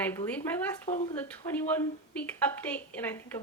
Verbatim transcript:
I believe my last one was a twenty-one week update, and I think